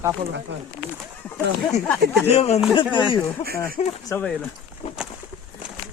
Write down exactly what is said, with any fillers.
काफल जे भन्दा त्यही हो सबैलाई।